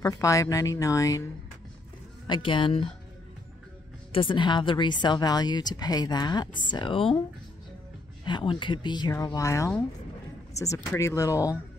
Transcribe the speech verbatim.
for five ninety-nine. Again, doesn't have the resale value to pay that, so that one could be here a while. This is a pretty little